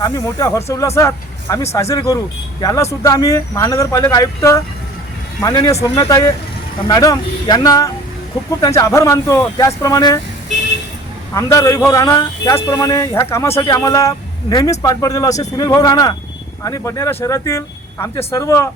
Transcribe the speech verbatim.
आम्ही मोठ्या हर्षोल्लासात आम्ही साजरे करू। याला सुद्धा आम्ही महानगरपालिका आयुक्त माननीय सौम्यताई मॅडम यांना खूप खूप त्यांचे आभार मानतो। त्याचप्रमाणे आमदार रविभाऊ राणा, त्याचप्रमाणे ह्या कामासाठी आम्हाला नेहमीच पाठबळ दिलं असे सुनील भाऊ राणा आणि बडनेरा शहरातील आमचे सर्व